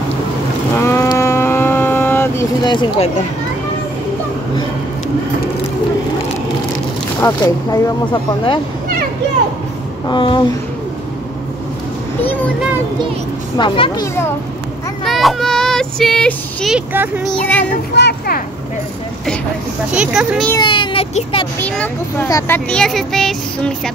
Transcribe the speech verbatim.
Ah, diecinueve cincuenta. Ok, ahí vamos a poner. Uh, Vamos. Rápido. Vamos, chicos, miren. Chicos, miren, aquí está Pino con sus zapatillas. Este es su mis zapatillas.